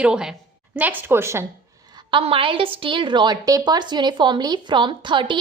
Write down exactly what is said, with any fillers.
Zero है। Next question, a mild steel rod tapers uniformly from thirty